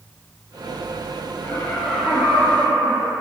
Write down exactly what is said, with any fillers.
(no speech)